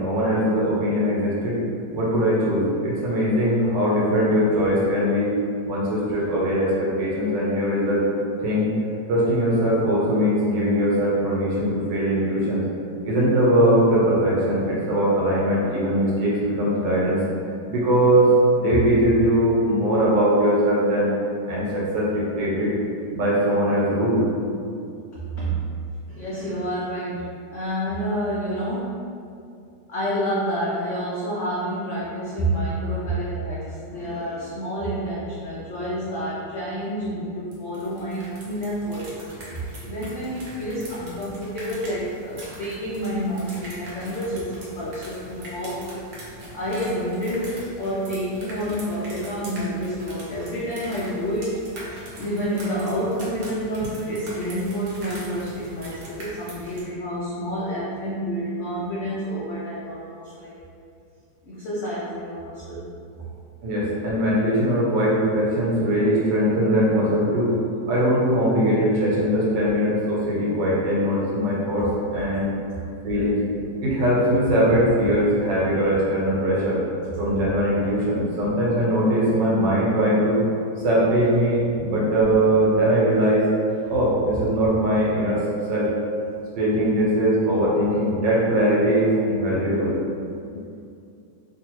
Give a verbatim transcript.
No one else's opinion existed, what would I choose? It's amazing how different your choice can be once you strip away expectations. And here is the thing, trusting yourself also means giving yourself permission to fail. Intuitions isn't about the perfection, it's about alignment. Even mistakes becomes guidance because they teaches you more about yourself than and success dictated by someone else's rule. Yes, you are right. And uh, you know, I love that. I also have been practicing micro habits. There are small intentional choices that challenge me to follow my inner voice. When it feels uncomfortable, like uh, speaking my mind in a conversation, for example, walk I avoided or taking out topic I noticed more. Every time I do it, even if the outcome isn't perfect, it's reinforced my trust in myself. It's amazing how small action build confidence over time, almost like exercising a muscle. Yes, and meditation or quiet reflections really strengthen that muscle too. I don't do complicated sessions, just ten minutes of sitting quietly and noticing my thoughts and feelings. It helps me separate fears, habit, or external pressure from genuine intuition. Sometimes I notice my mind trying to sabotage me, but uh, then I realize, oh, this is not my inner self speaking, this is overthinking. That clarity is invaluable.